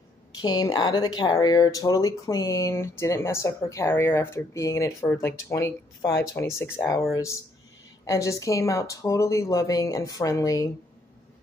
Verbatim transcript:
came out of the carrier totally clean, didn't mess up her carrier after being in it for like twenty-five, twenty-six hours, and just came out totally loving and friendly.